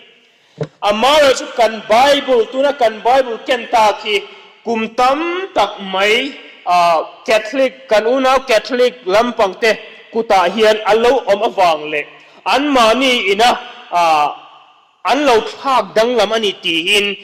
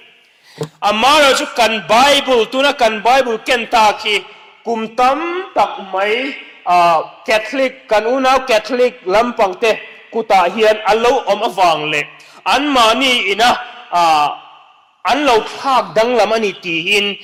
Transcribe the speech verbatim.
amara chu kan Bible tuna kan Bible Kentucky kumtam tak mai Catholic kan una Catholic lampangte kuta hian allo om awang le an mani ina an lo thak dang lam ani ti hin